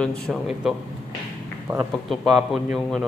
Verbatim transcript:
siyang ito para pagtupapon yung ano